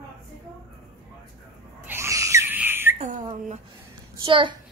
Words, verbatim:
Um, sure.